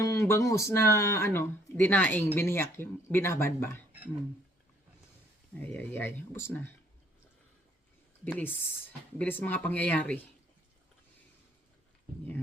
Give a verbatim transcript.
Yung bangus na ano, dinaing, biniyak, binabad ba? Hmm. Ay, ay, ay. Ubus na. Bilis. Bilis mga pangyayari. Yan.